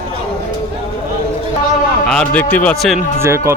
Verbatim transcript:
আর দেখতে পাচ্ছেন যে কত